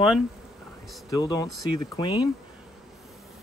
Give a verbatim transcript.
One, I still don't see the queen.